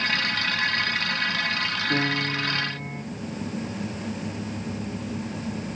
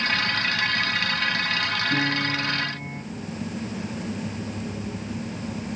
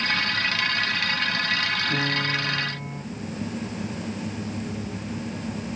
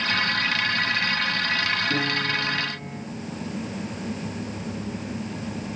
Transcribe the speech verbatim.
(no speech)